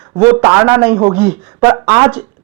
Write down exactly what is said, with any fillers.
वो ताड़ना नहीं होगी। पर आज